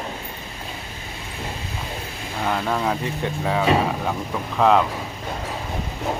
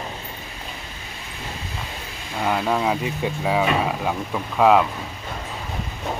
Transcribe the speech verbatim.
หน้างานที่เสร็จแล้วนะหลังตรงข้าม